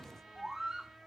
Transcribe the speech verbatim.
(no speech)